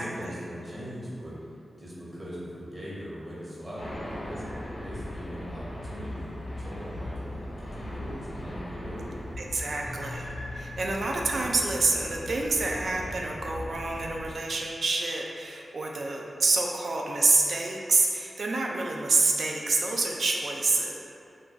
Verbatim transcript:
that's gonna change, but just because you forgave it or went and swallowed it doesn't basically give you an opportunity to learn how to do it. So how you do it. Exactly. And a lot of times, listen, the things that happen or go wrong in a relationship or the so called mistakes, they're not really mistakes, those are choices.